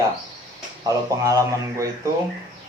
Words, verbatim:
Ya, kalau pengalaman gue itu